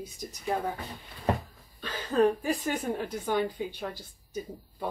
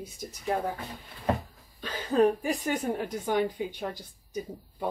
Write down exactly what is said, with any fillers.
pieced it together. This isn't a design feature, I just didn't bother.